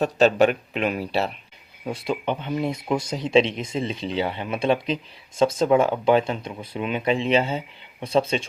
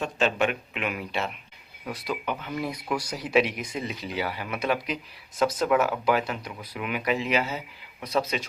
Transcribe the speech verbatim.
सत्तर वर्ग किलोमीटर। दोस्तों अब हमने इसको सही तरीके से लिख लिया है, मतलब कि सबसे बड़ा अव्यय तंत्र को शुरू में कर लिया है और सबसे